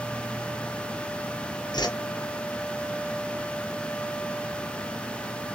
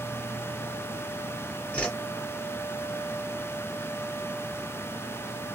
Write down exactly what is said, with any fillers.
(no speech)